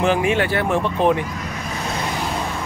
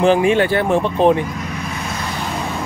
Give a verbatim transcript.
เมืองนี้แหละใช่ไหมเมืองพระโคนี่